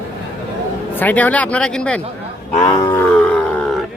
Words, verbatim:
চারটা হলে আপনারা কিনবেন?